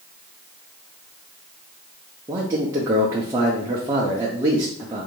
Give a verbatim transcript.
Why didn't the girl confide in her father at least about